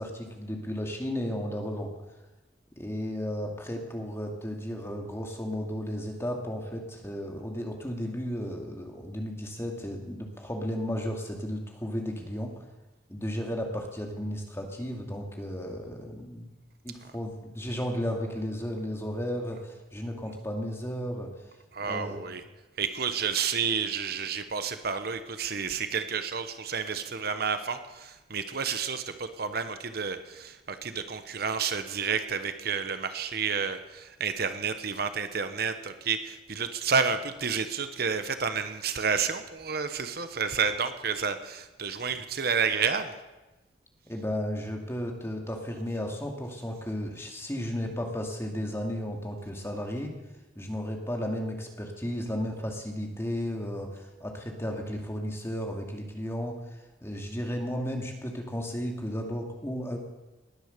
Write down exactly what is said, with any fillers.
articles depuis la Chine et on la revend. Et euh, après, pour euh, te dire euh, grosso modo les étapes, en fait, euh, au, dé- au tout début, euh, en deux mille dix-sept, euh, le problème majeur, c'était de trouver des clients, de gérer la partie administrative. Donc, euh, il faut, j'ai jonglé avec les heures, les horaires, je ne compte pas mes heures. Ah euh, oui. Écoute, je le sais, je- je- j'ai passé par là. Écoute, c'est c'est quelque chose, il faut s'investir vraiment à fond. Mais toi, c'est ça, c'était pas de problème, OK, de, OK, de concurrence euh, directe avec euh, le marché euh, Internet, les ventes Internet, OK. Puis là, tu te sers un peu de tes études que tu avais faites en administration pour, euh, c'est ça, ça, ça- donc, euh, ça te joint l'utile à l'agréable. Eh ben, je peux te- t'affirmer à cent pour cent que si je n'ai pas passé des années en tant que salarié, je n'aurais pas la même expertise, la même facilité euh, à traiter avec les fournisseurs, avec les clients. Euh, Je dirais moi-même, je peux te conseiller que d'abord ou